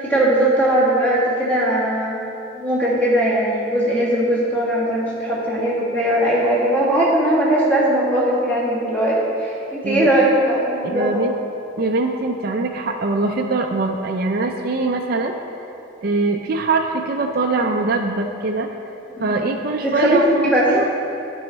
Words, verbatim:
في ترابيزات طالعة دلوقتي كده، ممكن كده يعني جزء نازل وجزء طالع، متعرفش تحطي عليها كوباية ولا أي حاجة، فبحس إنها ملهاش لازمة خالص يعني دلوقتي. انتي ايه مم. رأيك بقى في يا الموضوع؟ بنت يا بنتي انت عندك حق والله. في در... والله يعني انا سريري مثلا آه، في حرف كده طالع مدبب كده، فايه كل شويه بتخلص ايه بس؟